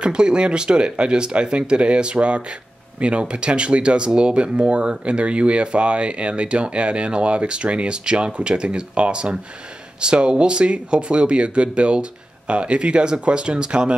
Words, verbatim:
completely understood it. I just, I think that ASRock, you know, potentially does a little bit more in their U E F I, and they don't add in a lot of extraneous junk, which I think is awesome. So we'll see. Hopefully it'll be a good build. Uh, if you guys have questions, comments,